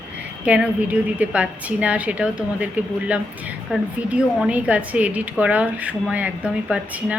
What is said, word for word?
কেন ভিডিও দিতে পাচ্ছি না সেটাও তোমাদেরকে বললাম, কারণ ভিডিও অনেক আছে, এডিট করার সময় একদমই পাচ্ছি না।